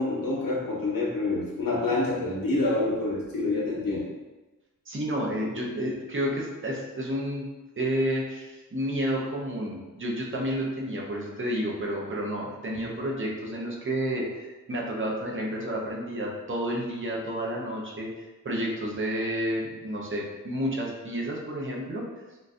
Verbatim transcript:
no creas como tener pues, una plancha prendida o algo por el estilo, ya te entiendo. Sí, no, eh, yo eh, creo que es, es, es un eh, miedo común. Yo, yo también lo tenía, por eso te digo, pero, pero no, he tenido proyectos en los que me ha tocado tener la impresora prendida todo el día, toda la noche, proyectos de, no sé, muchas piezas, por ejemplo.